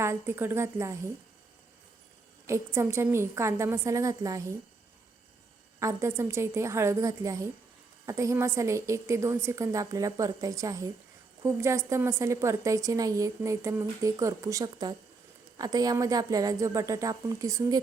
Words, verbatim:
लाल तिखट घातलं आहे, एक चमचा मी कांदा मसाला घातला आहे, अर्धा चमचा इथे हळद घातली आहे। आता हे मसाले एक ते दोन सेकंद आपल्याला परतायचे आहेत। खूप जास्त मसाले परतायचे नाही आहेत, नाहीतर मग ते करपू शकतात। आता यामध्ये आपल्याला जो बटाटा आपण किसून घेतला